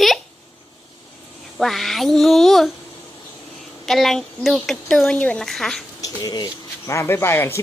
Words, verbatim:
วายงูกำลังดูการ์ตูนอยู่นะคะโอเคมาบ๊ายบายก่อน